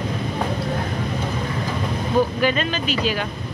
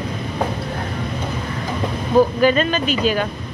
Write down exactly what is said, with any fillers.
वो गर्दन मत दीजिएगा।